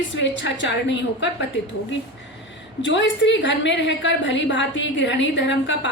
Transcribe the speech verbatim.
स्वेच्छाचार नहीं होकर पतित होगी। जो स्त्री घर में रहकर भली भांति गृहिणी धर्म का